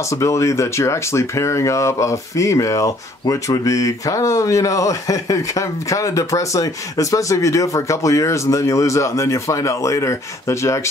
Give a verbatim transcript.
possibility that you're actually pairing up a female, which would be kind of, you know, kind of depressing, especially if you do it for a couple of years and then you lose out and then you find out later that you actually